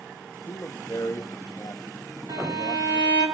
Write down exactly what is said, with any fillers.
He looked very happy.